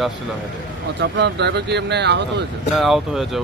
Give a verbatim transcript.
আসছিলাম হেঁটে। আচ্ছা, আপনার ড্রাইভার কি এমনি আহত হয়েছে? হ্যাঁ, আহত হয়েছে।